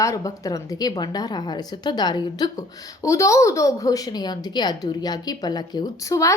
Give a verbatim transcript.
ಆರು ಭಕ್ತರೊಂದಿಗೆ ಭಂಡಾರ ಹಾರಿಸುತ್ತಾ ದಾರಿಯುದ್ದಕ್ಕೂ ಉದೋ ಉದೋ ಘೋಷಣೆಯೊಂದಿಗೆ ಅದ್ದೂರಿಯಾಗಿ ಪಲ್ಲಕ್ಕಿ ಉತ್ಸವ